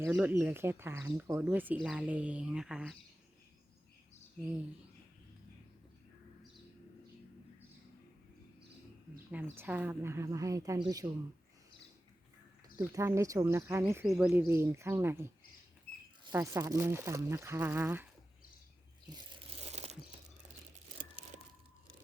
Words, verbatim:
แล้วลดเหลือแค่ฐานขอด้วยศิลาแรงนะคะนี่นำชาบนะคะมาให้ท่านผู้ชมทุกท่านได้ชมนะคะนี่คือบริเวณข้างในปราสาทเมืองต่ำนะคะ